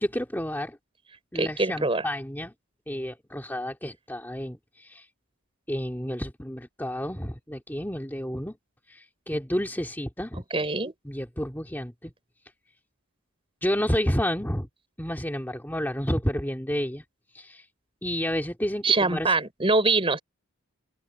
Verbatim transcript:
Yo quiero probar ¿Qué la quieres probar? champaña eh, rosada que está en, en el supermercado de aquí, en el D uno, que es dulcecita Ok. y es burbujeante. Yo no soy fan, más sin embargo me hablaron súper bien de ella. Y a veces dicen que tomar, Champán, no vinos.